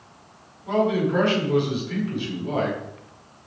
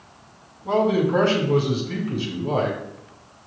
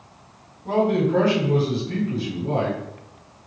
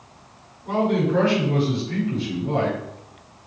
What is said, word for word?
Well, the impression was as deep as you like.